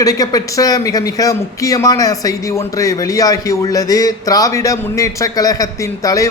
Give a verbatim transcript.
கிடைக்கப்பெற்ற மிக மிக முக்கியமான செய்தி ஒன்று வெளியாகி உள்ளது. திராவிட முன்னேற்றக் கழகத்தின் தலைவர்